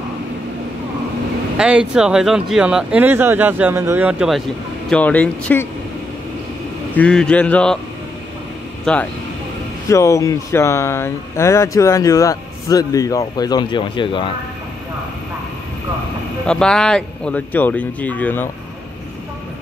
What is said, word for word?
A 次回送基隆的 N A 车加十二分钟用九百系九零七遇见车，在中山哎在秋山球站十里路回送基隆，谢谢各位，拜拜，我的九零七遇见哦。